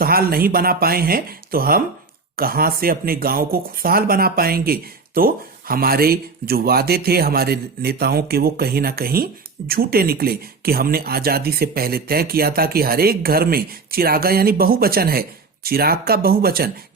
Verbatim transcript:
खुशहाल नहीं बना पाए हैं तो हम कहां से अपने गांव को खुशहाल बना पाएंगे। तो हमारे जो वादे थे हमारे नेताओं के वो कहीं ना कहीं झूठे निकले कि हमने आजादी से पहले तय किया था कि हर एक घर में चिरागा यानी बहुवचन है, चिराग का बहुवचन